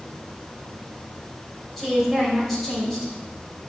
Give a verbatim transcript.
She is very much changed.